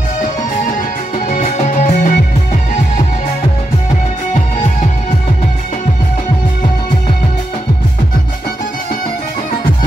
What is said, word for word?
(no speech)